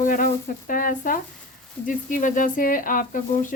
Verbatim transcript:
वगैरह हो सकता है ऐसा, जिसकी वजह से आपका गोश्त